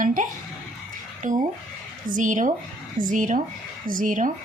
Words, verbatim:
అంటే two zero zero zero